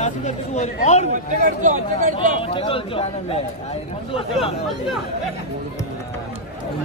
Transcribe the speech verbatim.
और